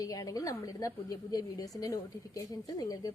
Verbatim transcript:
ചെയ്യുകയാണെങ്കിൽ നമ്മളിടുന്ന പുതിയ പുതിയ വീഡിയോസിന്റെ നോട്ടിഫിക്കേഷൻസ് നിങ്ങൾക്ക്